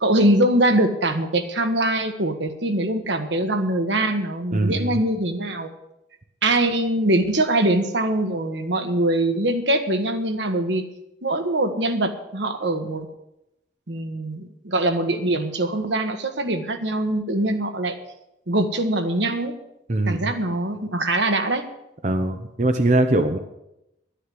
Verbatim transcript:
cậu hình dung ra được cả một cái timeline của cái phim đấy luôn, cả một cái dòng thời gian nó Ừ. diễn ra như thế nào, ai đến trước ai đến sau, rồi mọi người liên kết với nhau như thế nào, bởi vì mỗi một nhân vật họ ở một ừm, gọi là một địa điểm chiều không gian, họ xuất phát điểm khác nhau nhưng tự nhiên họ lại gộp chung vào với nhau ấy. Ừ. Cảm giác nó nó khá là đã đấy. Ờ, nhưng mà chính ra kiểu